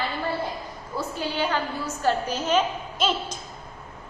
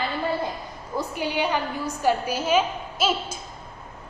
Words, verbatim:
Animal है, तो उसके लिए हम यूज करते हैं इट।